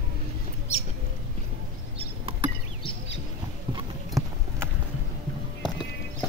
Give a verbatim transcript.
(no speech)